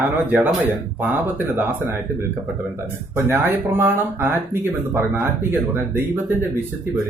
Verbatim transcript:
ഞാനോ ജഡമയൻ പാപത്തിന്റെ ദാസനായിട്ട് വിൽക്കപ്പെട്ടവൻ തന്നെ. അപ്പൊ ന്യായപ്രമാണം ആത്മീകം എന്ന് പറയുന്നത്, ആത്മീകം എന്ന് പറഞ്ഞാൽ ദൈവത്തിന്റെ വിശുദ്ധി വെളി